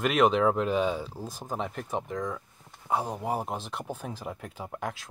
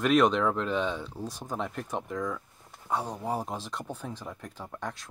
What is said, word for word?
video there about uh, something I picked up there a little while ago. There's a couple things that I picked up actually.